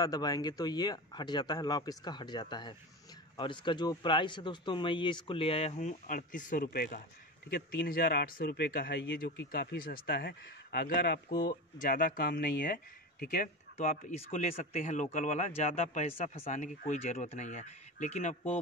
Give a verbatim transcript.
दबाएंगे तो ये हट जाता है, लॉक इसका हट जाता है। और इसका जो प्राइस है दोस्तों, मैं ये इसको ले आया हूँ अड़तीस सौ रुपये का, ठीक है, तीन हज़ार आठ सौ रुपये का है ये, जो कि काफ़ी सस्ता है। अगर आपको ज़्यादा काम नहीं है, ठीक है, तो आप इसको ले सकते हैं लोकल वाला, ज़्यादा पैसा फंसाने की कोई ज़रूरत नहीं है। लेकिन आपको